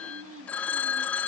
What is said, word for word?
(no speech)